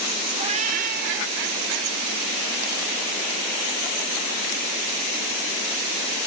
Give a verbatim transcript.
(no speech)